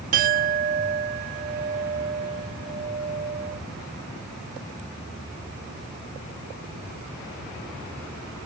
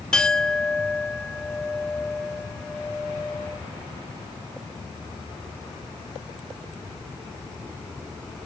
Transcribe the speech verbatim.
(no speech)